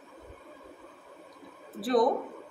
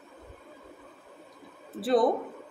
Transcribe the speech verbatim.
जो